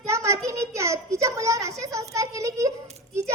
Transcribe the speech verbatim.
त्या मातीने तिच्या मुलावर असे संस्कार केले की